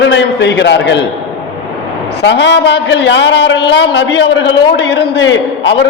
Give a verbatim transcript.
நிர்ணயம் செய்கிறார்கள். சஹாபாக்கள் யாரெல்லாம் நபி அவர்களோடு இருந்து அவர்